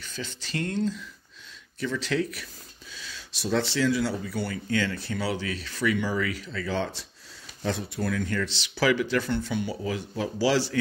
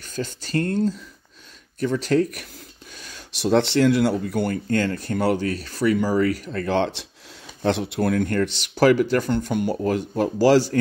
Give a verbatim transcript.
fifteen, give or take. So that's the engine that will be going in. It came out of the free Murray I got. That's what's going in here. It's quite a bit different from what was what was in